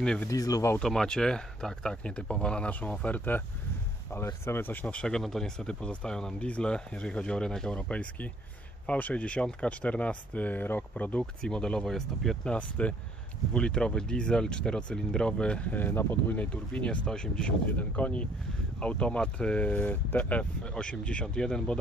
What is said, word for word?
W dieslu w automacie, tak, tak, nietypowa na naszą ofertę, ale chcemy coś nowszego, no to niestety pozostają nam diesle, jeżeli chodzi o rynek europejski. V sześćdziesiąt, czternasty rok produkcji, modelowo jest to piętnasty, dwulitrowy diesel, czterocylindrowy na podwójnej turbinie, sto osiemdziesiąt jeden koni, automat T F osiemdziesiąt jeden bodaj.